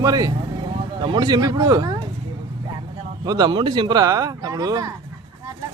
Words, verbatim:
మరి తమ్ముడు చింపి ఇప్పుడు నువ్వు దమ్ముంటే చింపరా తమ్ముడు.